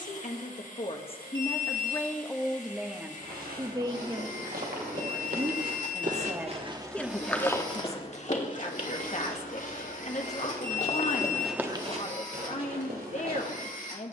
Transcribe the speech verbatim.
he entered the forest, he met a gray old man who bade him eat and said, "You don't have a piece of cake out of your basket and a drop of wine out of your bottle, for I am very